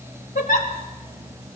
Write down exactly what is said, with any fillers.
(no speech)